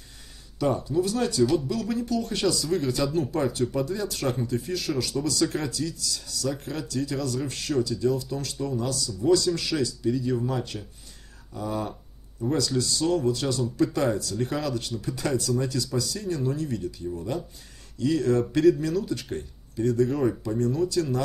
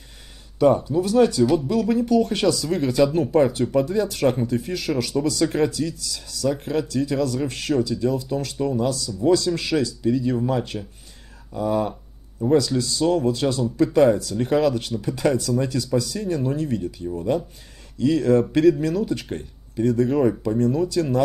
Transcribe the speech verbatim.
Так, ну вы знаете, вот было бы неплохо сейчас выиграть одну партию подряд шахматы Фишера, чтобы сократить, сократить разрыв в счете. Дело в том, что у нас восемь шесть впереди в матче. А Уэсли Со, вот сейчас он пытается, лихорадочно пытается найти спасение, но не видит его, да. И э, перед минуточкой, перед игрой по минуте на